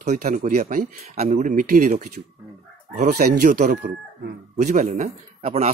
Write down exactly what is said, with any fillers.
थैथान करने आम गोटे मीटिंग रखीचु भरोसा एनजीओ तरफ बुझिपारे ना आप